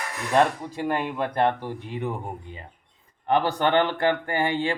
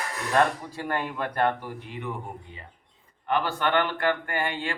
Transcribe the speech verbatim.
इधर कुछ नहीं बचा तो जीरो हो गया। अब सरल करते हैं, ये